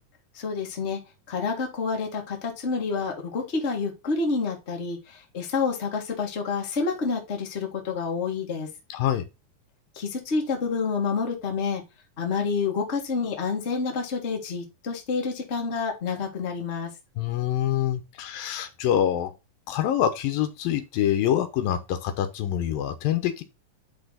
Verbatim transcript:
そうですね。殻が壊れたカタツムリは動きがゆっくりになったり、餌を探す場所が狭くなったりすることが多いです。はい。傷ついた部分を守るため、あまり動かずに安全な場所でじっとしている時間が長くなります。うーん。じゃあ、殻が傷ついて弱くなったカタツムリは天敵